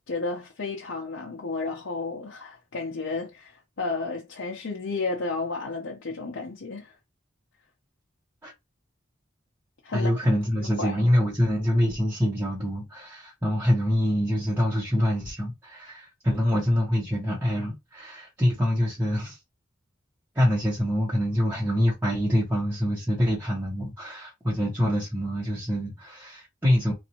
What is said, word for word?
觉得非常难过，然后感觉呃全世界都要完了的这种感觉，很难那有可能真的是这样，因为我这人就内心戏比较多，然后很容易就是到处去乱想，可能我真的会觉得，哎呀，对方就是干了些什么，我可能就很容易怀疑对方是不是背叛了我，或者做了什么就是背着